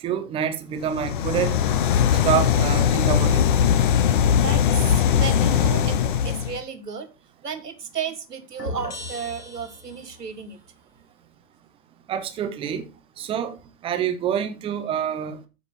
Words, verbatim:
Few nights become I couldn't stop uh, think about it. That's when you know a book is really good, when it stays with you after you have finished reading it. Absolutely. So, are you going to uh,